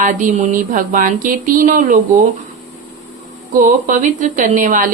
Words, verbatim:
आदि मुनि भगवान के तीनों लोगों को पवित्र करने वाले